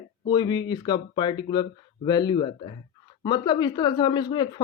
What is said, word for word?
कोई भी इसका पार्टिकुलर वैल्यू आता है। मतलब इस तरह से हम इसको एक